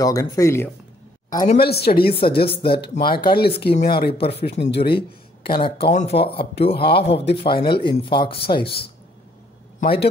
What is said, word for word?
organ failure. Animal studies suggest that myocardial ischemia or reperfusion injury can account for up to half of the final infarct size. Mitochondrial